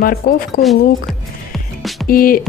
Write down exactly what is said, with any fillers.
морковку, лук и